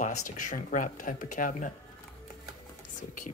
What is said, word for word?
plastic shrink wrap type of cabinet. So keep